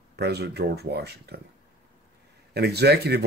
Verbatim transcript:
President George Washington. An executive